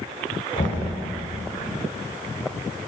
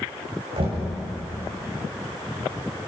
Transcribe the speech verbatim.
(no speech)